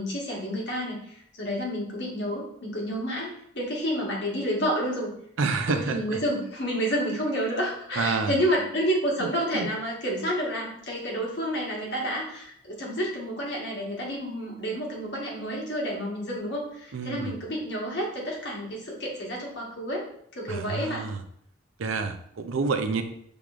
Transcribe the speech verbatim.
chia sẻ với người ta này, rồi đấy là mình cứ bị nhớ, mình cứ nhớ mãi, đến cái khi mà bạn đấy đi lấy vợ luôn rồi, thì thì mình mới dừng, mình mới dừng, mình không nhớ nữa. À. Thế nhưng mà đương nhiên cuộc sống đâu thể nào mà kiểm soát được là cái cái đối phương này là người ta đã chấm dứt cái mối quan hệ này để người ta đi đến một cái mối quan hệ mới chưa để mà mình dừng, đúng không? Thế là mình cứ bị nhớ hết về tất cả những cái sự kiện xảy ra trong quá khứ ấy, kiểu kiểu vậy ấy mà. À, chà, cũng thú vị nha.